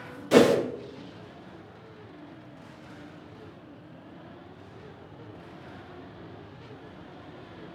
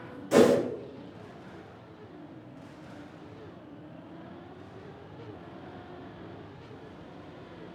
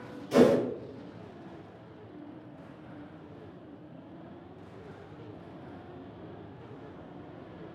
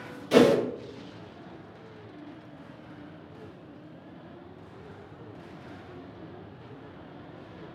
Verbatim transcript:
(no speech)